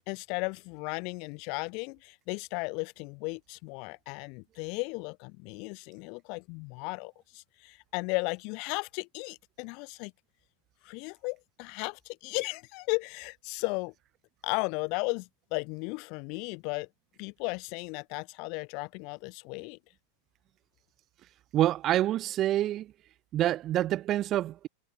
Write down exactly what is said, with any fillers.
Instead of running and jogging, they start lifting weights more and they look amazing. They look like models. And they're like, "You have to eat." And I was like, "Really? I have to eat?" So I don't know. That was like new for me, but people are saying that that's how they're dropping all this weight. Well, I would say that that depends of